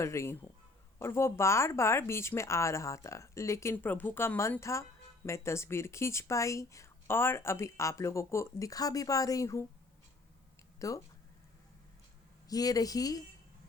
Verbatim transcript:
कर रही हूँ। और वो बार बार बीच में आ रहा था, लेकिन प्रभु का मन था मैं तस्वीर खींच पाई और अभी आप लोगों को दिखा भी पा रही हूँ। तो ये रही